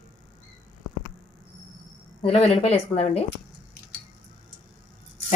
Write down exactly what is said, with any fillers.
ఇందులో వెల్లుల్లిపాయలు వేసుకుందామండి.